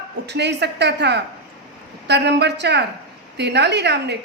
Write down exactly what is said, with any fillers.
उठ नहीं सकता था। उत्तर नंबर चार, तेनालीराम ने